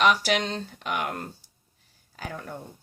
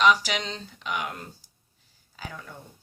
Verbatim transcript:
often. Um, I don't know